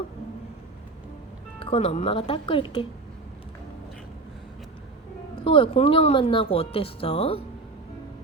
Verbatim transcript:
그건 엄마가 닦을게. 소우야, 공룡 만나고 어땠어?